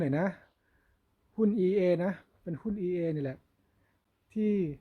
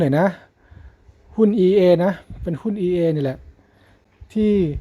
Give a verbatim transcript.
หน่อยนะหุ้น อี เอ นะเป็นหุ้น อี เอ นี่แหละที่